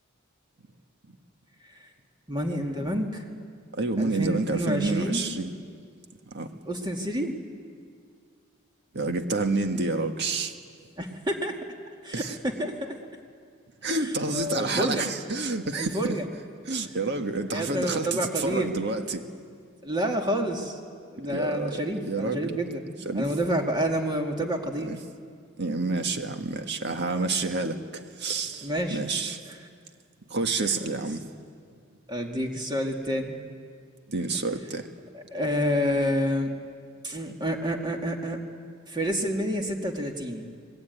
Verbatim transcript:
ماني ان ذا بنك ايوه ماني ان ذا بنك ألفين واتنين وعشرين. اه اوستن سيتي. يا جبتها منين دي يا راجل؟ انت حظيت على حالك كاليفورنيا. يا راجل انت عارف انت دخلت تتفرج دلوقتي؟ لا خالص، ده انا شريف، انا شريف جدا شريف. انا متابع، انا متابع قديم. ماشي يا عم ماشي، همشيها لك. ماشي ماشي، خش اسأل يا عم. اديك السؤال التاني. اديني السؤال التاني. أه... أه... أه... أه... أه... في ريسل مانيا ستة وتلاتين